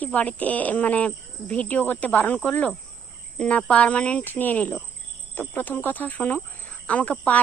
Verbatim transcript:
কি বাড়িতে মানে ভিডিও করতে বারণ করলো না পার্মানেন্ট নিয়ে নিল? তো প্রথম কথা শোনো, আমাকে